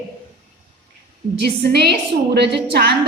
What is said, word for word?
जिसने सूरज चांद